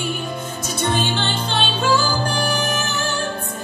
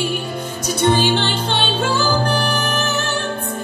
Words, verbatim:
To dream I find romance.